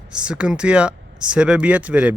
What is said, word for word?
sıkıntıya sebebiyet verebilir.